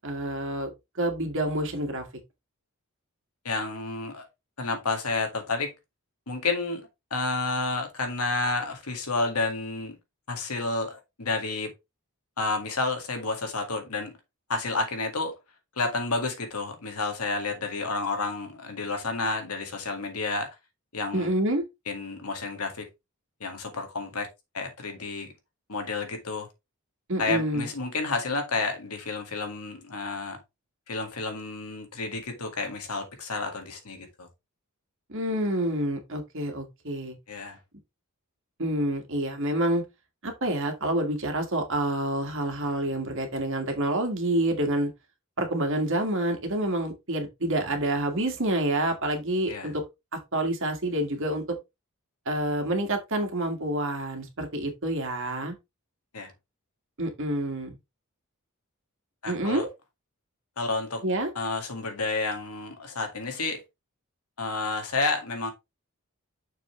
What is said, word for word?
eee, ke bidang motion graphic? Yang kenapa saya tertarik, mungkin, eee, karena visual dan hasil dari, eee, misal saya buat sesuatu dan hasil akhirnya itu kelihatan bagus gitu. Misal saya lihat dari orang-orang, eee, di luar sana, dari sosial media yang Mhm. bikin motion graphic yang super kompleks kayak three D model gitu. Kayak Mhm. mis mungkin hasilnya kayak di film-film, eee, film-film three D gitu, kayak misal Pixar atau Disney gitu. Mmm, oke oke. Iya. Mmm, iya memang, apa ya, kalau berbicara soal hal-hal yang berkaitan dengan teknologi, dengan perkembangan zaman, itu memang tiad tidak ada habisnya ya, apalagi Iya. untuk aktualisasi dan juga untuk, eee, meningkatkan kemampuan, seperti itu ya? Iya. Mhm. Nah, kalau Mhm? kalau untuk, Ya? eee, sumber daya yang saat ini sih, eee, saya memang